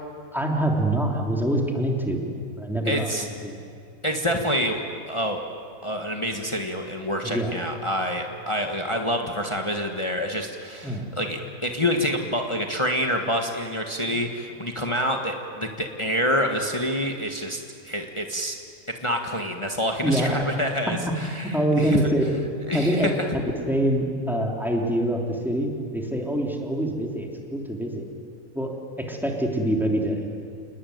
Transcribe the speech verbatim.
I have not. I was always planning to, but I never got It's to. it's definitely uh, uh, an amazing city and worth checking Yeah. out. I I I loved the first time I visited there. It's just Mm. like if you like take a bu- like a train or bus in New York City, when you come out, the like the air of the city is just it, it's it's not clean. That's all I can describe it Yeah. as. I was gonna say, I think I had the same uh, idea of the city. They say, oh, you should always visit. It's cool to visit, but expect it to be very dirty.